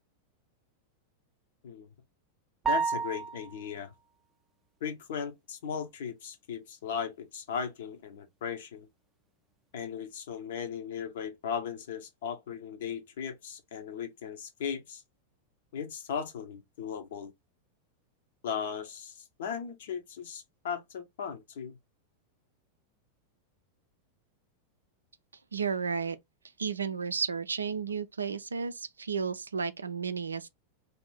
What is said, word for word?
Mm, that's a great idea. Frequent small trips keeps life exciting and refreshing, and with so many nearby provinces offering day trips and weekend escapes, it's totally doable. Plus, planning trips is half the fun too. You're right. Even researching new places feels like a mini